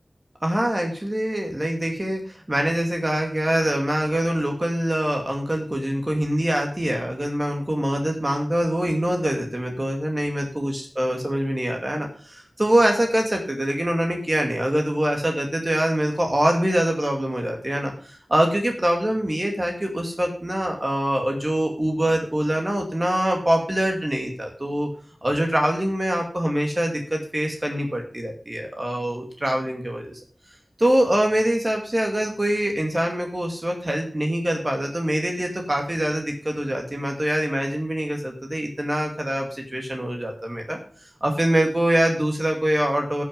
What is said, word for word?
हाँ, actually like देखिए, मैंने जैसे कहा कि यार मैं अगर उन लोकल अंकल को जिनको हिंदी आती है, अगर मैं उनको मदद माँगता और वो इग्नोर कर देते मेरे को, ऐसा नहीं मेरे को कुछ अ, समझ में नहीं आ रहा है ना, तो वो ऐसा कर सकते थे लेकिन उन्होंने किया नहीं। अगर वो ऐसा करते तो यार मेरे को और भी ज़्यादा प्रॉब्लम हो जाती है ना। अ, क्योंकि प्रॉब्लम ये था कि उस वक़्त ना अ, जो उबर, ओला ना उतना पॉपुलर नहीं था, तो और जो ट्रैवलिंग में आपको हमेशा दिक्कत फेस करनी पड़ती रहती है अ, ट्रैवलिंग की वज़ह से। तो अ, मेरे हिसाब से अगर कोई इंसान मेरे को उस वक़्त हेल्प नहीं कर पाता तो मेरे लिए तो काफ़ी ज़्यादा दिक्कत हो जाती है। मैं तो यार इमेजिन भी नहीं कर सकता था, इतना ख़राब सिचुएशन हो जाता मेरा और फिर मेरे को यार दूसरा कोई ऑटो